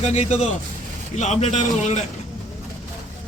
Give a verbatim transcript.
ಹಂಗೈತದು ಇಲ್ಲ ಆಮ್ಲೆಟ್ ಆಗೋದು ಒಳಗಡೆ